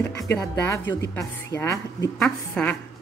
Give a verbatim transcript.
agradável de passear, de passar.